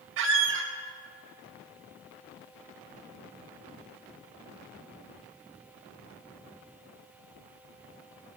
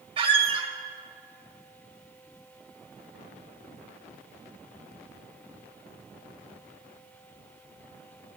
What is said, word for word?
(no speech)